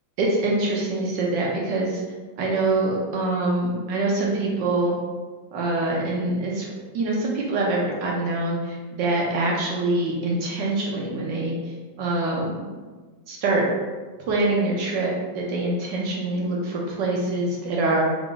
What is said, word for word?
It's interesting you said that because I know, um, I know some people, uh, and it's you know, some people I've ever I've known that actually intentionally when they, um, start planning their trip, that they intentionally look for places that are